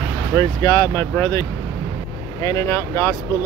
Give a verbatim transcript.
Praise God, my brother, handing out gospel